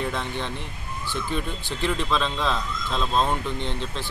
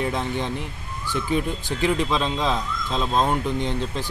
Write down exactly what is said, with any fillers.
చేయడానికి కానీ security security పరంగా చాలా బాగుంటుంది అని చెప్పేసి